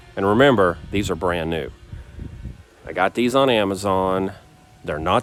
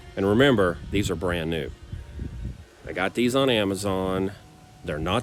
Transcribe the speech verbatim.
And remember, these are brand new. I got these on Amazon. They're not